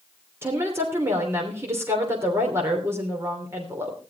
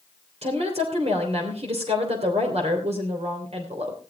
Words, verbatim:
Ten minutes after mailing them, he discovered that the right letter was in the wrong envelope.